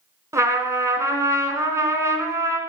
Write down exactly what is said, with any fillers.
(no speech)